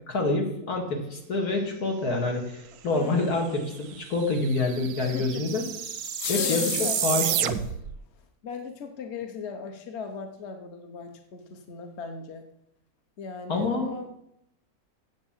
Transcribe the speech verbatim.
kadayıf, Antep fıstığı ve çikolata yani hani normal Antep fıstığı çikolata gibi geldi yani gözümde. Ve fiyatı çok fahiş. Bence çok da gereksiz yani aşırı abartılar burada Dubai çikolatasında bence. Yani ama